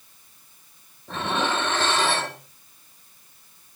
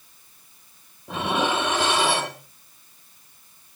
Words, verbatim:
(no speech)